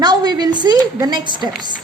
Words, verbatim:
Now we will see the next steps.